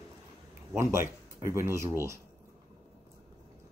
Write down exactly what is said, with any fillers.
One bite. Everybody knows the rules.